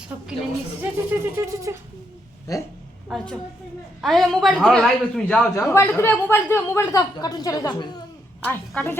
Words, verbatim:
সব কিনে নিয়েছি। হ্যাঁ আচ্ছা আরে মোবাইল দিবে। ভালো লাগবে তুমি যাও যাও। মোবাইল দিবে মোবাইল দিবে মোবাইল দাও কার্টুন চলে যাও। আয় কার্টুন